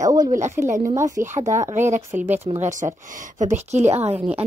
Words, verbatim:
الاول والاخير لانه ما في حدا غيرك في البيت من غير شر. فبحكي لي اه يعني